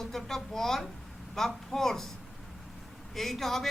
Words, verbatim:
উত্তরটা বল বা ফোর্স, এইটা হবে